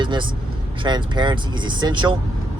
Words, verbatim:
business, transparency is essential.